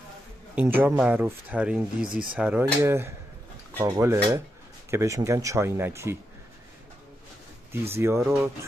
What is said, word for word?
اینجا معروف ترین دیزی سرای کابله که بهش میگن چاینکی. دیزی ها رو